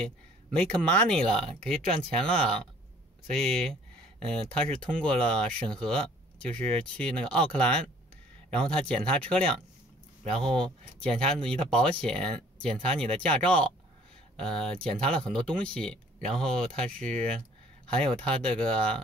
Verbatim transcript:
make money 了，可以赚钱了，所以，嗯，他是通过了审核，就是去那个奥克兰，然后他检查车辆，然后检查你的保险，检查你的驾照，呃，检查了很多东西，然后他是还有他这个